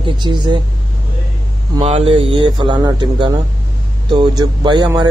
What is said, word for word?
की चीज है, माल है, ये फलाना टिमकाना। तो जो भाई हमारे